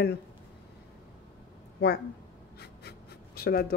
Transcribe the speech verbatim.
Ouais, je l'adore.